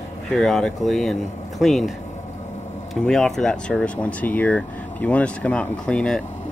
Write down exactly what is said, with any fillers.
periodically and cleaned. And we offer that service once a year. If you want us to come out and clean it,